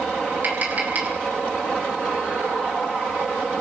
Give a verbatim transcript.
(no speech)